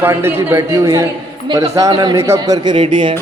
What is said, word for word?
पांडे जी बैठी हुई हैं, परेशान है, मेकअप करके रेडी हैं।